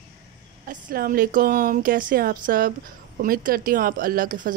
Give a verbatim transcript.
अस्सलाम वालेकुम, कैसे हैं आप सब। उम्मीद करती हूँ आप अल्लाह के फजल